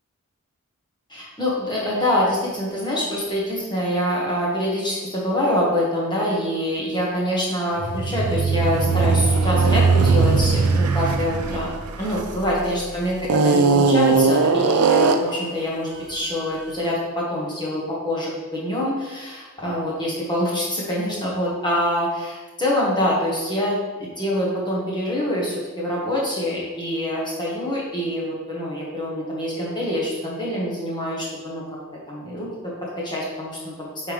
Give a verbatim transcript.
Ну д э, да, действительно, ты знаешь, просто единственное, я, а, периодически забываю об этом, да, и я, конечно, включаю, то есть я стараюсь с утра зарядку делать, ну, каждое утро. Ну, бывают, конечно, моменты, когда не получается, и, в общем-то, я, может быть, еще эту зарядку потом сделаю попозже, как бы днем, а, вот, если получится, конечно, вот. А в целом, да, то есть я делаю потом перерывы все-таки в работе и встаю, и вот, ну, я беру, у меня там есть гантели, я еще с гантелями занимаюсь, чтобы, ну, как-то там и руки подкачать, потому что, ну, там постоянно